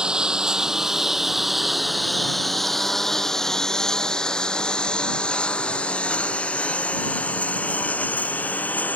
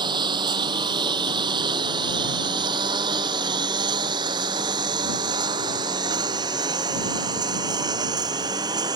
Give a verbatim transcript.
(no speech)